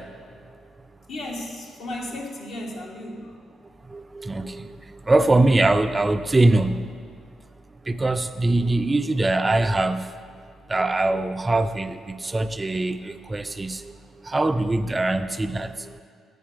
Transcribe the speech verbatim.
Yes, for my safety, yes, I will. Okay. Well, for me, I would I would say no, because the the issue that I have that I will have with, with such a request is, how do we guarantee that